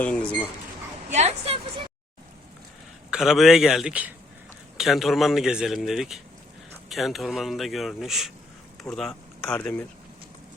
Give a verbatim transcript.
Kızıma. Karaböy'e geldik. Kent ormanını gezelim dedik. Kent ormanında görünüş. Burada Kardemir